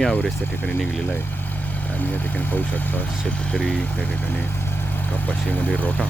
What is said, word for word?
average त्या ठिकाणी निघलेला आहे आणि या ठिकाणी पाहू शकता शेतकरी त्या ठिकाणी कपाशीमध्ये रोटा